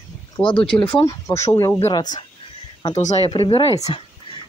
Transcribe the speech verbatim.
Кладу телефон, пошел я убираться. А то Зая прибирается.